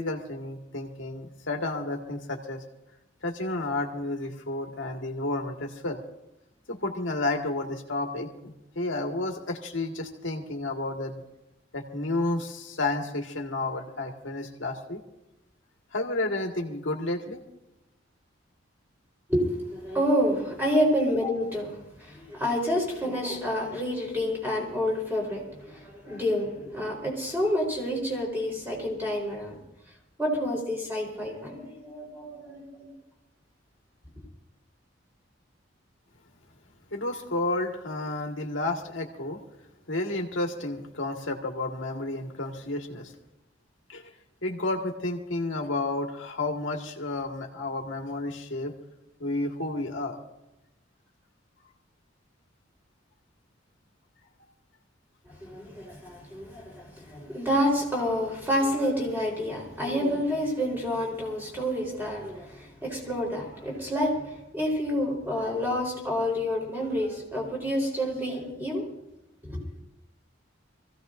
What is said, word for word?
critical thinking, certain other things such as touching on art, music, food, and the environment as well. So, putting a light over this topic, hey, I was actually just thinking about that, that new science fiction novel I finished last week. Have you read anything good lately? Oh, I have been meaning to. I just finished uh, rereading an old favorite, Dune. Uh, it's so much richer the second time around. What was the sci fi one? It was called uh, The Last Echo. Really interesting concept about memory and consciousness. It got me thinking about how much um, our memories shape we, who we are. That's a fascinating idea. I have always been drawn to stories that explore that. It's like if you uh, lost all your memories, uh, would you still be you?